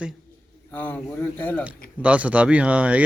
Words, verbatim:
ਹਾਂ ਗੋਰੇ ਟਹਿਲ ਲਾ ਦੱਸਦਾ ਵੀ ਹਾਂ ਹੈਗੇ